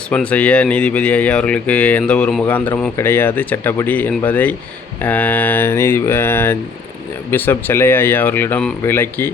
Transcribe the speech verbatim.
suspend செய்ய நீதிபதி ஐயா அவர்களுக்கு எந்த ஒரு முகாந்திரமும் கிடையாது சட்டப்படி என்பதை நீதி பிஷப் செல்லையா ஐயா அவர்களிடம் விளக்கி